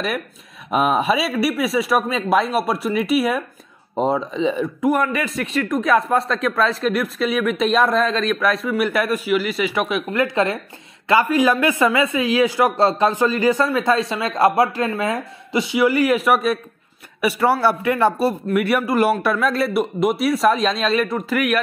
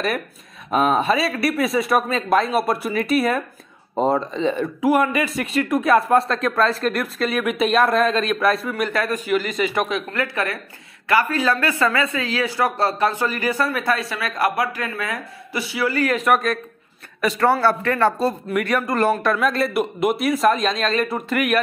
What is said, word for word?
हर एक डीप इस स्टॉक में एक बाइंग अपॉर्चुनिटी है और दो सौ बासठ के आसपास तक के प्राइस के डिप्स के लिए भी तैयार रहे। अगर ये प्राइस भी मिलता है तो श्योरली से स्टॉक को एक्युमुलेट करें। काफी लंबे समय से ये स्टॉक कंसोलिडेशन में था, इस समय एक अपर ट्रेंड में है, तो श्योरली ये स्टॉक एक स्ट्रॉन्ग अप ट्रेंड आपको मीडियम टू लॉन्ग टर्म में अगले दो, दो तीन साल यानी अगले टू थ्री ईयर